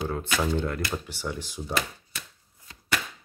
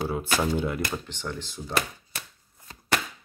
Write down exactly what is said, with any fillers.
которые вот сами ради подписались сюда.